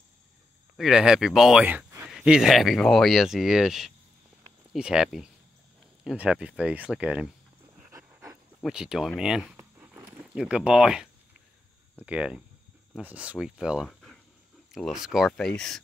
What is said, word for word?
Look at that happy boy. He's a happy boy. Yes, he is. He's happy. His happy face. Look at him. What you doing, man? You a good boy. Look at him. That's a sweet fella. A little scar face.